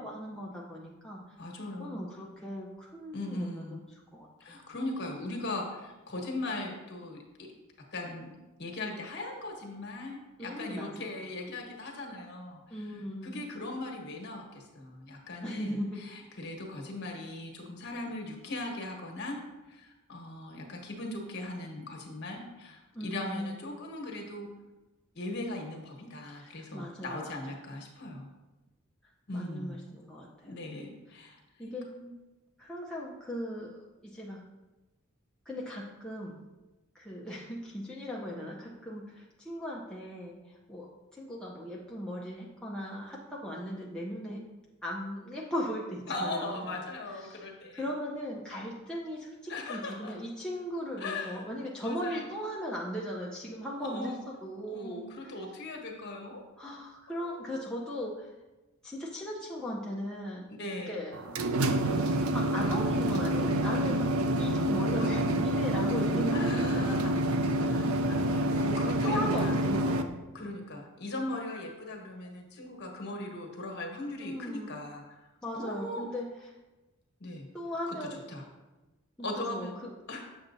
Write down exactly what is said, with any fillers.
하는 거다 보니까 맞아요. 그거는 그렇게 큰 영향이 음음. 없을 것 같아요. 그러니까요. 우리가 거짓말도 이 약간 얘기할 때 "하얀 거짓말?" 약간 음 맞아요. 이렇게 얘기하기도 하잖아요. 그게 음. 그런 말이 왜 나왔겠어요. 약간은 그래도 거짓말이 조금 사람을 유쾌하게 하거나 어 약간 기분 좋게 하는 거짓말이라면은 음. 쪼금은 그래도 '예외가 있는 법이다.' 그래서 맞아요, 나오지 맞아요. 않을까 싶어요. 맞는 음. 말씀인 것 같아요. 네. 이게 그 항상 그 이제 막 근데 가끔 그 기준이라고 해야 되나? 가끔 친구한테 뭐 친구가 뭐 예쁜 머리를 했거나 했다고 왔는데 내 눈에 안 예뻐 보일 때 어 있잖아요. 맞아요. 그럴 때. 그러면은 갈등이 솔직히 좀 되긴 해요. 이 친구를 위해서 만약에 저 머리를 맞아요. 또 하면 안 되잖아요, 지금 한 번은 어 어 했어도. 그럴 때 어떻게 해야 될까요? 그런 그래서 저도 진짜 친한 친구한테는 네. 이렇게 막 안 어울리는 건 아닌데 "나는 이 종 머리가 왜 이래?"라고 얘기는 하겠지만 그 또 하면 그러니까요. 어떡해요. 그러니까 이전 머리가 예쁘다 그러면은 친구가 그 머리로 돌아갈 확률이 음. 크니까. 어 맞아요. 근데 네. 또 그것도 하면 좋다. 어 또 맞아요. 하면 그